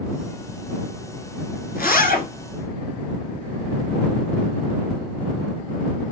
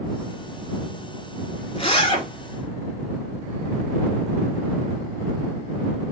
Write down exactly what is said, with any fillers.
(no speech)